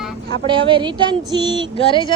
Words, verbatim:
આપણે હવે રિટર્ન જી ઘરે